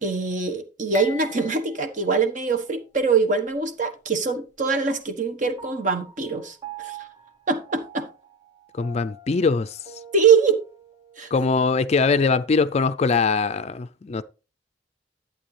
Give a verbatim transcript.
Eh, y hay una temática que igual es medio freak, pero igual me gusta, que son todas las que tienen que ver con vampiros. Con vampiros. Sí. Como, es que, a ver, de vampiros conozco la... No,